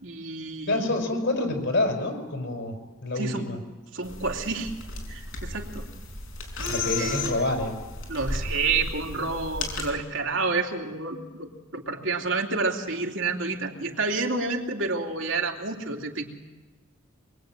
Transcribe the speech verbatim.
Claro, son, Y son cuatro temporadas, ¿no? Como la sí, son, última. son cua- sí, exacto. Ok, ok, es robar, ¿eh? Lo sé, fue un robo, pero descarado eso. Lo, lo- lo partían solamente para seguir generando guita. Y está bien, obviamente, pero ya era mucho. Te- te-